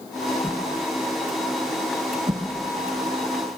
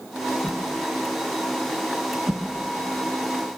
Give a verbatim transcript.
(no speech)